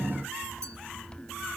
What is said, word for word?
(no speech)